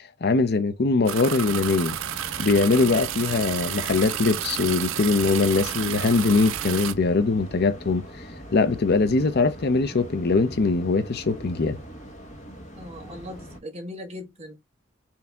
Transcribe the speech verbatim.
عامل زي ما يكون مغارة يونانية، بيعملوا بقى فيها محلات لبس، وبيبتدوا إن هما الناس الهاند ميد كمان بيعرضوا منتجاتهم. لا بتبقى لذيذة، تعرفي تعملي شوبينج لو انتي من هواة الشوبينج يعني. اه الله، دي تبقى جميلة جدا.